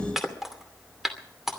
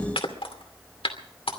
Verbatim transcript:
(no speech)